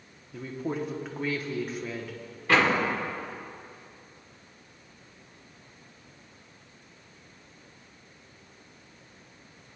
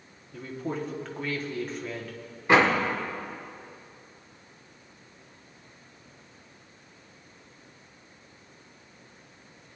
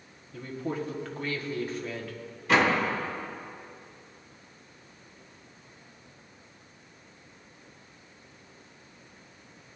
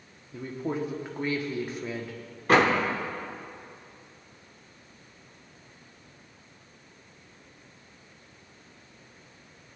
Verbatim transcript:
The reporter looked gravely at Fred.